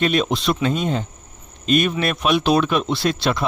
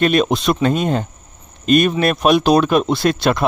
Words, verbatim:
के लिए उत्सुक नहीं है। ईव ने फल तोड़कर उसे चखा।